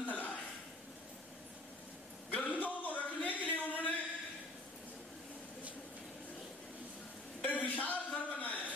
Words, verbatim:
लाए। ग्रंथों को रखने के लिए उन्होंने एक विशाल घर बनाया।